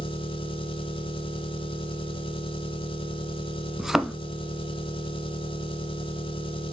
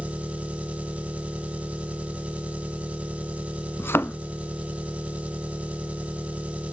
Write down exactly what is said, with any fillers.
(no speech)